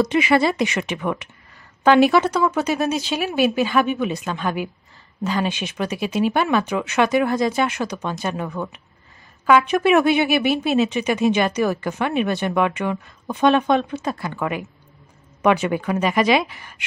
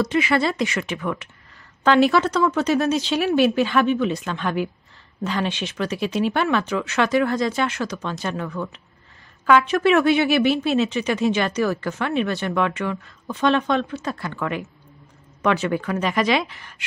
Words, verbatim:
বত্রিশ হাজার তেষট্টি ভোট। তার নিকটতম প্রতিদ্বন্দ্বী ছিলেন বিএনপির হাবিবুল ইসলাম হাবিব। ধানের শীষ প্রতীকে তিনি পান মাত্র সতেরো হাজার চারশত পঞ্চান্ন ভোট। কারচুপির অভিযোগে বিএনপি নেতৃত্বাধীন জাতীয় ঐক্যফ্রন্ট নির্বাচন বর্জন ও ফলাফল প্রত্যাখ্যান করে। পর্যবেক্ষণে দেখা যায়